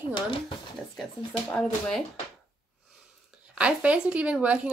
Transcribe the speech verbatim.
On, let's get some stuff out of the way. I've basically been working